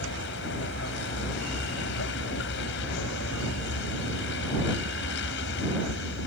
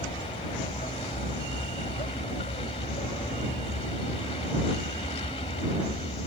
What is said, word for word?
(no speech)